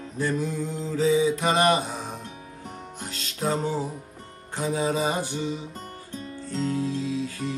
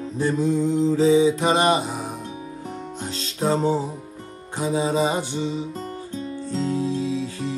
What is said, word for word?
眠れたら明日も必ずいい